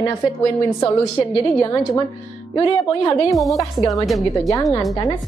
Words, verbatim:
benefit win-win solution. Jadi jangan cuman yaudah ya pokoknya harganya mau murah segala macam gitu. Jangan, karena